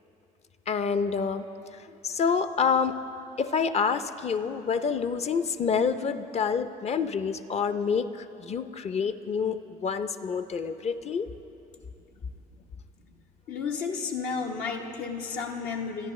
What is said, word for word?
And uh, so, um, if I ask you whether losing smell would dull memories or make you create new ones more deliberately, Losing smell might thin some memories